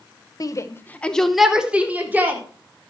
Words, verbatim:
leaving, and you'll never see me again.